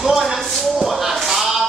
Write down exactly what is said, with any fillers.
โทษทั้งคู่อ่ะ